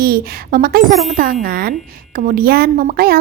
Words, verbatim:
Memakai sarung tangan, kemudian memakai